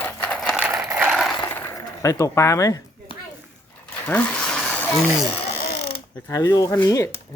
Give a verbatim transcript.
ไปตกปลาไหมฮะอืมไปถ่ายวิดีโอคันนี้